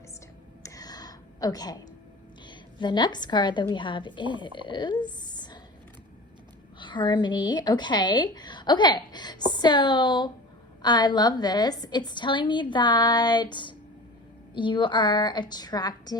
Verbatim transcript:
Okay, the next card that we have is Harmony. Okay, okay, so I love this. It's telling me that you are attracting